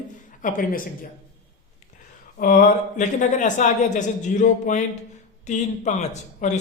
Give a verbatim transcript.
अपरिमेय संख्या। और लेकिन अगर ऐसा आ गया जैसे जीरो पॉइंट तीन पाँच और